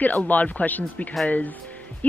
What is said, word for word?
get a lot of questions because